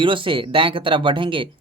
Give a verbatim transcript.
zero से दाएं की तरफ बढ़ेंगे